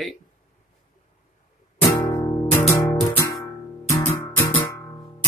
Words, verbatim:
eight.